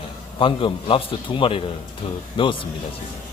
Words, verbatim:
방금 랍스터 두 마리를 더 넣었습니다. 지금